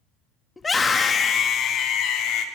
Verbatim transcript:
(no speech)